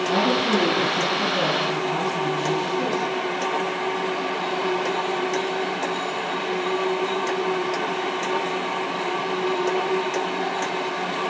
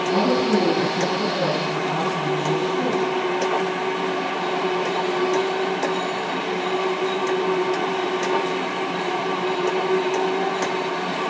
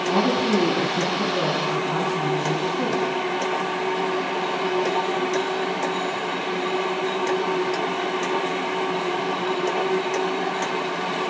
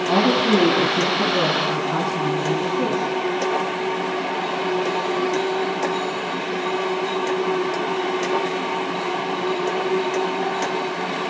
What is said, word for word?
Obviously, it's not the best for passing the street.